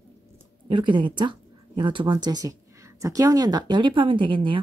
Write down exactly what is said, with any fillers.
이렇게 되겠죠? 얘가 두 번째 식. 자, 기억니은 연립하면 되겠네요.